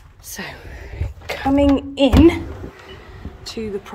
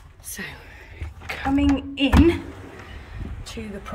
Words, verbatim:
So coming in to the